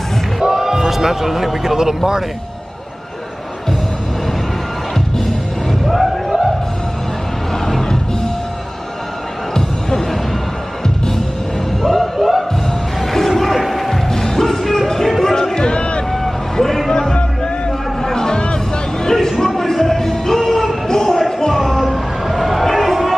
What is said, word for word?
First match of the night, we get a little Marty.